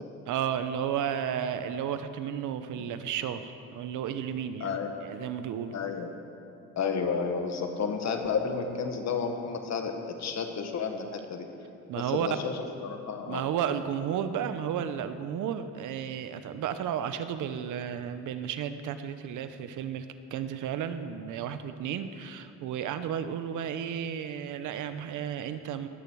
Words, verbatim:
اه، اللي هو اللي هو تحت منه في ال... في الشار، أو اللي هو ايده اليمين يعني، ايوه زي ما بيقولوا. ايوه ايوه ايوه بالظبط. هو من ساعه ما قابل ماكنزي ده، هو محمد سعد اتشد شويه من الحته دي. ما بس هو الدشاش ما الصراحه. هو الجمهور بقى ما هو الجمهور آه، بقى طلعوا أشادوا بال- بالمشاهد بتاعته دي اللي هي في فيلم الكنز فعلا، آه، واحد واتنين. وقعدوا بقى يقولوا بقى ايه، لا يا مح... آه، انت